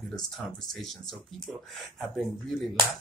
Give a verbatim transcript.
this conversation. So people have been really